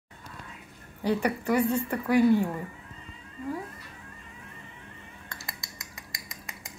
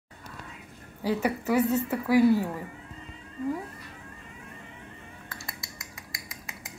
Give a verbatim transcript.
Это кто здесь такой милый?